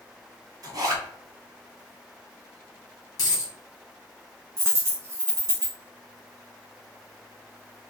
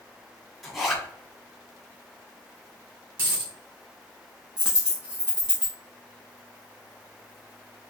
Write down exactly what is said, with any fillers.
(no speech)